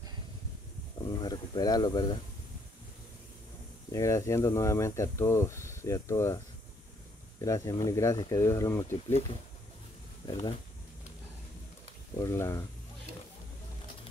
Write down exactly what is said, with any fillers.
Vamos a recuperarlo, ¿verdad? Y agradeciendo nuevamente a todos y a todas. Gracias, mil gracias, que Dios los multiplique, ¿verdad? Por la